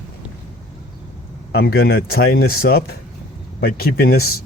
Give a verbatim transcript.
I'm gonna tighten this up by keeping this